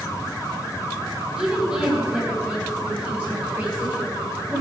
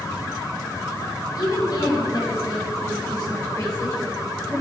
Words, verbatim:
Even kids never take these issues seriously.